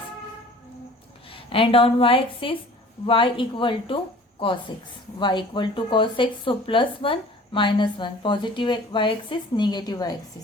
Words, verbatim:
And on y-axis, y equal to cos x. Y equal to cos x. So plus one minus one. Positive y-axis, negative y-axis.